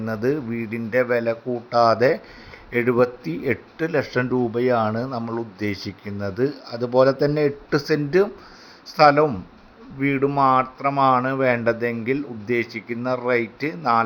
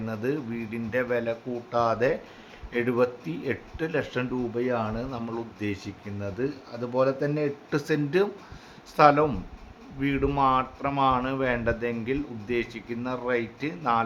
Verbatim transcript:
വീടിൻ്റെ വില കൂട്ടാതെ എഴുപത്തി എട്ട് ലക്ഷം രൂപയാണ് നമ്മൾ ഉദ്ദേശിക്കുന്നത്. അതുപോലെ തന്നെ എട്ട് സെൻറ്റും സ്ഥലവും വീട് മാത്രമാണ് വേണ്ടതെങ്കിൽ ഉദ്ദേശിക്കുന്ന റേറ്റ് നാല്